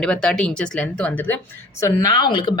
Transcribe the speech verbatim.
கண்டிப்பாக thirty inches length வந்துடுது. So நான் உங்களுக்கு